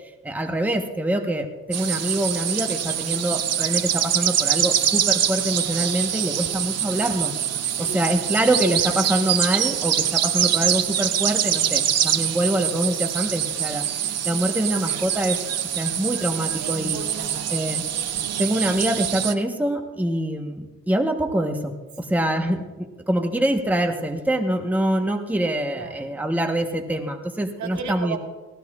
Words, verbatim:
Eh, al revés, que veo que tengo un amigo o una amiga que está teniendo, realmente está pasando por algo súper fuerte emocionalmente y le cuesta mucho hablarlo. O sea, es claro que le está pasando mal o que está pasando por algo súper fuerte, no sé. También vuelvo a lo que vos decías antes, o sea, la, la muerte de una mascota es, o sea, es muy traumático y eh, tengo una amiga que está con eso y, y habla poco de eso. O sea, como que quiere distraerse, ¿viste? No, no, no quiere eh, hablar de ese tema, entonces no, no está muy...